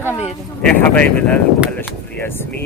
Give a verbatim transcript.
ايه حبايب القلب، هلا شوف ياسمين